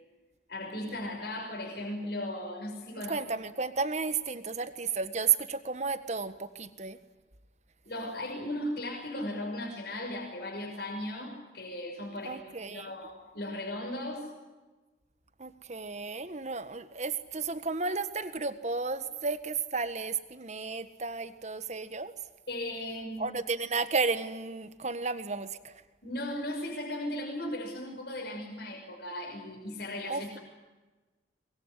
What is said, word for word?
artistas de acá, por ejemplo, no sé si conoces. Cuéntame, cuéntame a distintos artistas. Yo escucho como de todo un poquito, ¿eh? Los, hay unos clásicos de rock nacional de hace varios años, que son, por Ok, ejemplo, Los Redondos. ok. No, estos son como los del grupo de que sale Spinetta y todos ellos. ¿O Eh, no tiene nada que ver en- con la misma música? no, no es exactamente lo mismo, pero son un poco de la misma época y, y se Ok. relacionan.